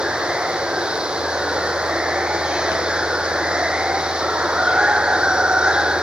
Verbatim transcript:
(no speech)